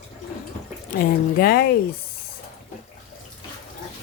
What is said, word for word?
Ayan guys.